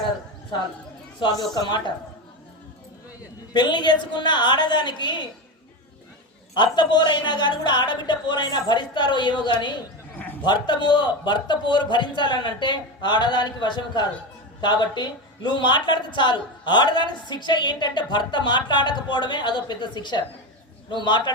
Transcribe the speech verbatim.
స్వామి ఒక మాట, పెళ్లి చేసుకున్న ఆడదానికి అత్త పోరైనా కానీ కూడా ఆడబిడ్డ పోరైనా భరిస్తారో ఏమో కానీ భర్త పో భర్త పోరు భరించాలని అంటే ఆడదానికి వశం కాదు. కాబట్టి నువ్వు మాట్లాడితే చాలు. ఆడదానికి శిక్ష ఏంటంటే భర్త మాట్లాడకపోవడమే అదో పెద్ద శిక్ష. నువ్వు మాట్లాడ